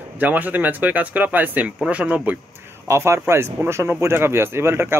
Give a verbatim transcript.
জামার সাথে ম্যাচ করে কাজ করা, প্রাইস সেম পনেরোশো নব্বই, অফার প্রাইস পনেরোশো নব্বই টাকা ভিউয়ার্স। এবার এটা